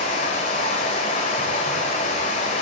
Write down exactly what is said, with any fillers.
(no speech)